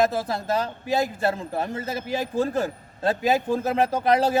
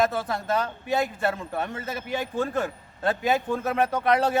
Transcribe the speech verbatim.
तो सांगता पी आयक विचार म्हणतो आमी म्हणटा ताका पी आयक फोन कर जाल्यार पी आयक फोन कर म्हळ्यार तो काडलो